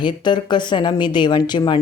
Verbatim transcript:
हे तर कसं आहे ना, मी देवांची मांडणी